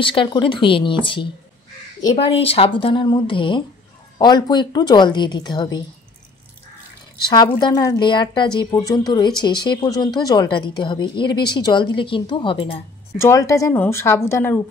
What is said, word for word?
পরিষ্কার করে ধুয়ে নিয়েছি। এবার এই সাবুদানার মধ্যে অল্প একটু জল দিয়ে দিতে হবে। সাবুদানার লেয়ারটা যে পর্যন্ত রয়েছে সে পর্যন্ত জলটা দিতে হবে, এর বেশি জল দিলে কিন্তু হবে না। জলটা যেন সাবুদানার